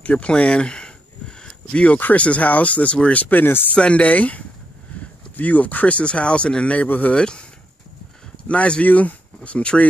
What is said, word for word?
Your plan. View of Chris's house. This is where he's spending Sunday. View of Chris's house in the neighborhood. Nice view. Some trees.